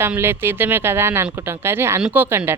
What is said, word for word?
పట్టంలే తీర్థమే కదా అని అనుకుంటాం, కానీ అనుకోకండి